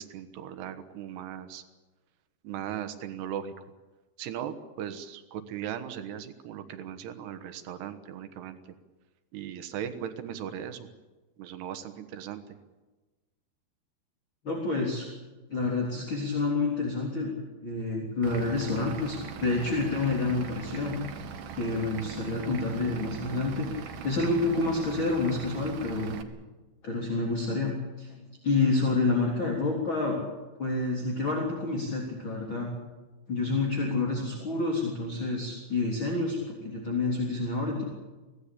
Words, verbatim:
distinto, ¿verdad? Algo como más, más tecnológico. Si no, pues cotidiano sería así como lo que le menciono, el restaurante únicamente. Y está bien, cuénteme sobre eso. Me sonó bastante interesante. No, pues la verdad es que sí suena muy interesante eh, lo de los restaurantes. De hecho, yo tengo una idea muy parecida que me gustaría contarle más adelante. Es algo un poco más casero, más casual, pero, pero sí me gustaría. Y sobre la marca de ropa, pues le quiero dar un poco mi estética, ¿verdad? Yo soy mucho de colores oscuros, entonces, y diseños, porque yo también soy diseñador,